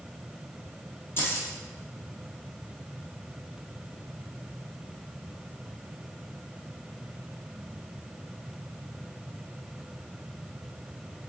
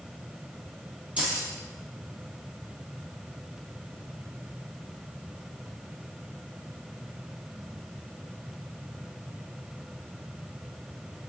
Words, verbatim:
(no speech)